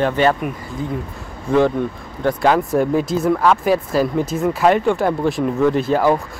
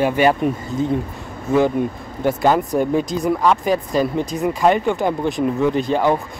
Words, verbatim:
Werten liegen würden. Und das Ganze mit diesem Abwärtstrend, mit diesen Kaltlufteinbrüchen würde hier auch